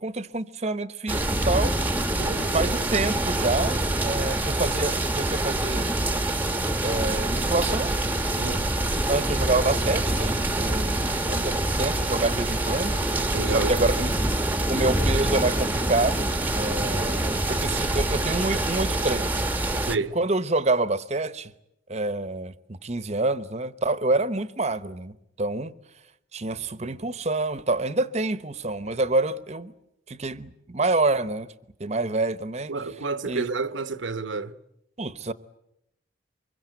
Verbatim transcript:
conta de condicionamento físico e tal, faz um tempo já, é, eu fazia, eu fazia é, musculação, antes eu jogava basquete, né? Sempre jogar de vez em quando, e agora o meu peso é mais complicado, é, porque eu, eu tenho um vírgula oitenta e três. Quando eu jogava basquete, é, com quinze anos, né, tal, eu era muito magro, né? Então tinha super impulsão e tal, ainda tem impulsão, mas agora eu, eu fiquei maior, né? Fiquei mais velho também. Quanto, quanto você e... pesava e quanto você pesa agora? Putz,